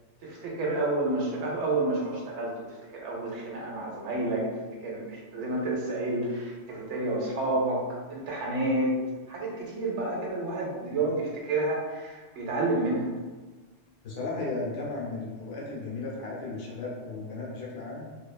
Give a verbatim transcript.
تفتكر اول مش... اول مشروع اشتغلته، تفتكر اول خناقه مع زمايلك، تفتكر زي ما انت لسه قايل كافيتيريا واصحابك، امتحانات، حاجات كتير بقى كده الواحد يقعد يفتكرها ويتعلم منها. بصراحة هي الجامعة من الأوقات الجميلة في حياة الشباب والبنات بشكل عام.